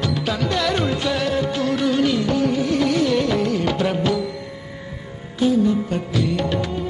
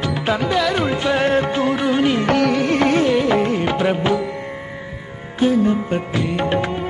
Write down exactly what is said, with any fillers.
தந்தருள் சத்குரு நீ பிரபு கணபதி.